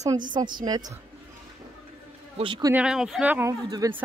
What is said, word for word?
soixante-dix centimètres. Bon, j'y connais rien en fleurs, hein, vous devez le savoir.